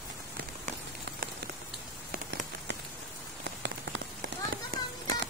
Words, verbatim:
Bangga Mami, Dad.